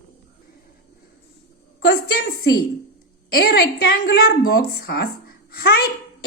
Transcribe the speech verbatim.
Question C. A rectangular box has height